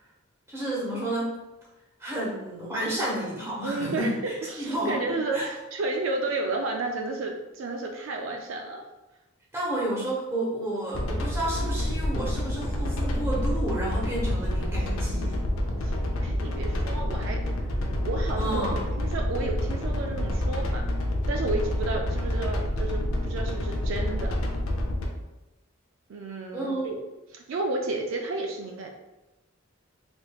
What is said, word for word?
就是怎么说呢，很完善的一套一我感觉套。就是全球都有的话，那真的是真的是太完善了。但我有时候我我我不知道是不是因为我是不是护肤过度，然后变成了敏感肌。哎，你别说，我还我好像我有嗯，听说，我有听说过这种说法，但是我一直不知道知不知道，就是不知道是不是真的。嗯，就嗯，因为我姐姐她也是敏感，